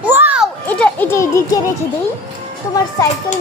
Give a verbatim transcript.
Wow, এটা এটা এদিকে রেখে দেই। তোমার সাইকেল